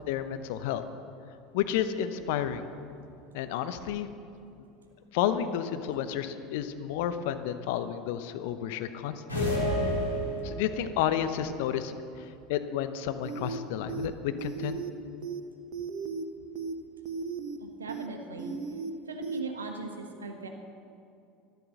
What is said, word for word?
their mental health, which is inspiring. And honestly, following those influencers is more fun than following those who overshare constantly. So do you think audiences notice it when someone crosses the line with it with content? Definitely. Filipino audiences are very